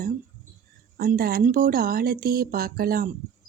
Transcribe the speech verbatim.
அந்த அன்போட ஆழத்தையே பார்க்கலாம்